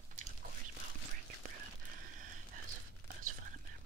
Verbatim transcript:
Of course, Pop French bread has, has fun memories.